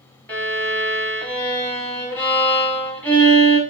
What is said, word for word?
(no speech)